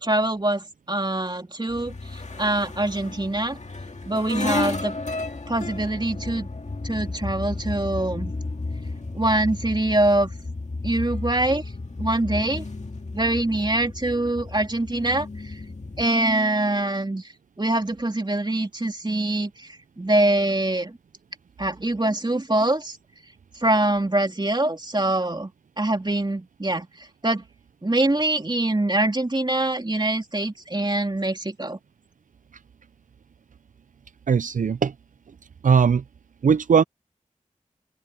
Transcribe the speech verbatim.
travel was uh, to uh, Argentina, but we have the possibility to to travel to one city of Uruguay one day, very near to Argentina, and we have the possibility to see the uh, Iguazu Falls from Brazil. So I have been, yeah, but mainly in Argentina, United States, and Mexico. I see. Um, which one